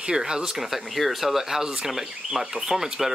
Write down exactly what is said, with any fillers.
here, how's this going to affect me here? How how's this going to make my performance better?